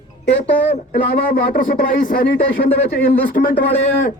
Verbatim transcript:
ਇਹ ਤੋਂ ਇਲਾਵਾ ਵਾਟਰ ਸਪਲਾਈ ਸੈਨੀਟੇਸ਼ਨ ਦੇ ਵਿੱਚ ਇਨਵੈਸਟਮੈਂਟ ਵਾਲੇ ਆ